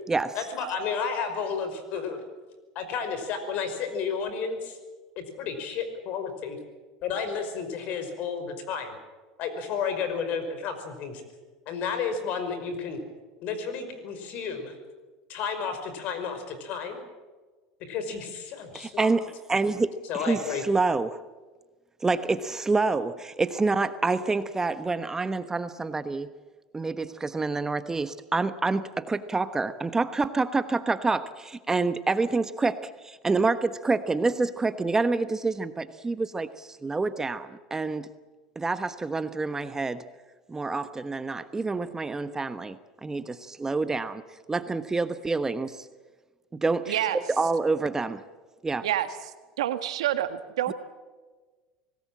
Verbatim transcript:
Yes. That's why, I mean, I have all of, I kind of sat, when I sit in the audience, it's pretty shit quality, but I listen to his all the time. Like before I go to an open house and things. And that is one that you can literally consume time after time after time because he's so slow. And, and he, so he's slow. Like it's slow. It's not, I think that when I'm in front of somebody, maybe it's because I'm in the Northeast, I'm I'm a quick talker. I'm talk, talk, talk, talk, talk, talk, talk. And everything's quick. And the market's quick. And this is quick. And you got to make a decision. But he was like, slow it down. And that has to run through my head more often than not. Even with my own family, I need to slow down. Let them feel the feelings. Don't yes. shit all over them. Yeah. Yes. Don't should them. Don't.